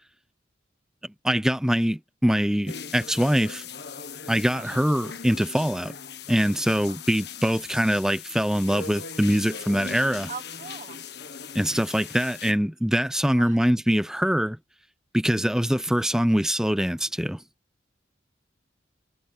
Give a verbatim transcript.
I got my my ex-wife, I got her into Fallout, and so we both kind of like fell in love with the music from that era and stuff like that. And that song reminds me of her because that was the first song we slow danced to.